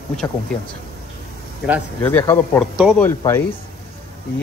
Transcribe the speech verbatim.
mucha confianza. Gracias. Yo he viajado por todo el país